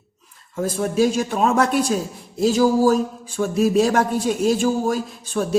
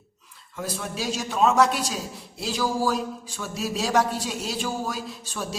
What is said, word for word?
હવે સ્વાધ્યાય જે ત્રણ બાકી છે એ જોવું હોય, સ્વાધ્યાય બે બાકી છે એ જોવું હોય, સ્વાધ્યાય